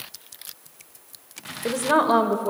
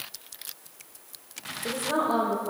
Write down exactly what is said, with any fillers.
It was not long before